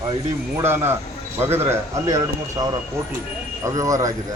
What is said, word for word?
ಇಡೀ ಮೂಡನ ಬಗೆದ್ರೆ ಅಲ್ಲಿ ಎರಡು ಮೂರು ಸಾವಿರ ಕೋಟಿ ಅವ್ಯವಹಾರ ಆಗಿದೆ.